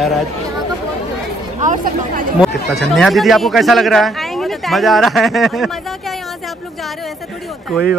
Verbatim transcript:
कितना अच्छा। नेहा दीदी आपको कैसा लग रहा है? मजा आ रहा है? मजा क्या, यहाँ से आप लोग जा रहे हो, ऐसा थोड़ी होता है। कोई